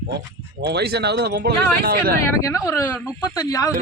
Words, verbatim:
உன் வயசு என்ன ஆகுது? பொம்பளை வயசு எனக்கு என்ன ஒரு முப்பத்தஞ்சு ஆகுது.